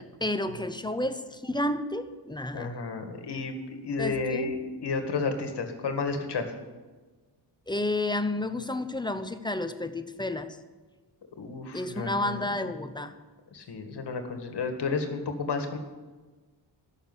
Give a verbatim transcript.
pero que el show es gigante, nada. Ajá. Y, y ¿Sabes qué? de, y de otros artistas, ¿cuál más escuchas? Eh, a mí me gusta mucho la música de los Petit Felas. Uf, Es no, una banda de no, Bogotá. sí, esa no la conozco. Tú eres un poco más como